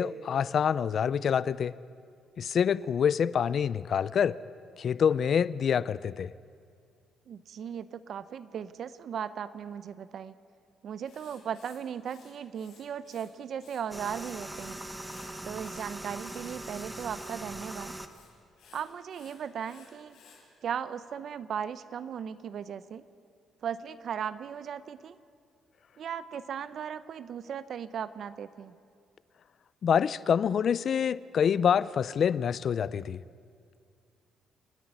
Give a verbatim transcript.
आसान औजार भी चलाते थे। इससे वे कुएं से पानी निकालकर खेतों में दिया करते थे। जी, ये तो काफ़ी दिलचस्प बात आपने मुझे बताई। मुझे तो पता भी नहीं था कि ये ढेंकी और चरखी जैसे औज़ार भी होते हैं। तो इस जानकारी के लिए पहले तो आपका धन्यवाद। आप मुझे ये बताएं कि क्या उस समय बारिश कम होने की वजह से फसलें खराब भी हो जाती थी या किसान द्वारा कोई दूसरा तरीका अपनाते थे? बारिश कम होने से कई बार फसलें नष्ट हो जाती थी,